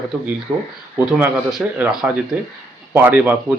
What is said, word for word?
হয়তো গিলকেও প্রথম একাদশে রাখা যেতে পারে বা